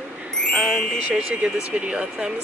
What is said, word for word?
Um, be sure to give this video a thumbs